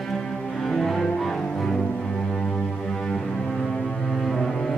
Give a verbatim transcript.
(no speech)